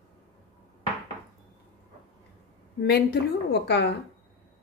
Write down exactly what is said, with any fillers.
మెంతులు ఒక